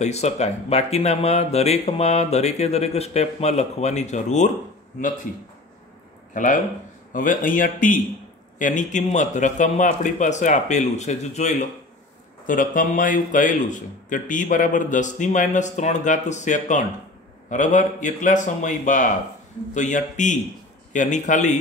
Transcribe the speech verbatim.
કહી શકાય। બાકીનામાં દરેકમાં દરેકે દરેક સ્ટેપમાં લખવાની જરૂર નથી। ખ્યાલ આવ્યો? હવે અહીંયા ટી એની કિંમત રકમમાં આપણી પાસે આપેલું છે, જો જોઈ લો તો રકમમાં એવું કહેલું છે કે ટી બરાબર દસની માઇનસ ત્રણ ઘાત સેકન્ડ, બરાબર એટલા સમય બાદ, તો અહીંયા ટી એની ખાલી